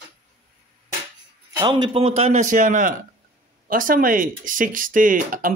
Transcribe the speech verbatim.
Akong gipangutana siya na asa may sixty